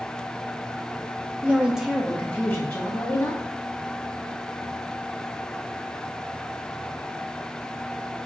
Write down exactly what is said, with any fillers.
We are in terrible confusion, John, are we not?